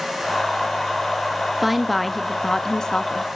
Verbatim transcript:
By and by he bethought himself of